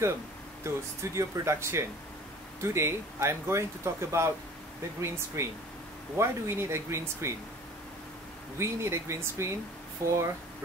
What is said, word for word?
Welcome to Studio Production. Today I am going to talk about the green screen. Why do we need a green screen? We need a green screen for